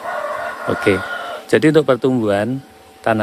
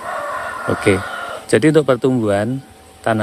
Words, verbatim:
Oke, jadi untuk pertumbuhan